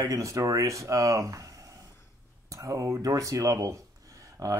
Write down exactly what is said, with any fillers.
Back in the stories, um, oh, Dorsey Lovell. Uh,